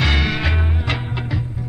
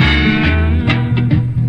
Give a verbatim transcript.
(no speech)